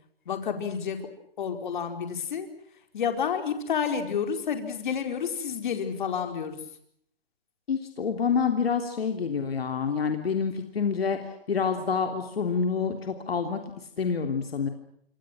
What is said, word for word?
bakabilecek ol, olan birisi. Ya da iptal ediyoruz. Hadi biz gelemiyoruz, siz gelin falan diyoruz. İşte o bana biraz şey geliyor ya. Yani benim fikrimce biraz daha o sorumluluğu çok almak istemiyorum sanırım.